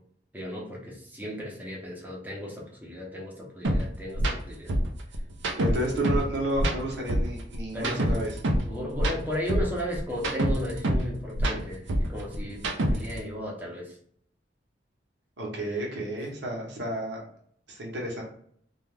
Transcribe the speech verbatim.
Pero no, porque siempre estaría pensando, tengo esta posibilidad, tengo esta posibilidad, tengo esta posibilidad. Entonces tú no, no, lo, no lo usarías ni, ni una sola vez. Por, por, por ahí una sola vez, como tengo una decisión muy importante, como si me llevado tal vez. Ok, ok, esa, esa, está interesante.